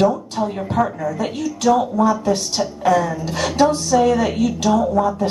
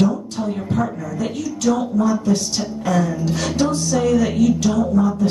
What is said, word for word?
Don't tell your partner that you don't want this to end. Don't say that you don't want this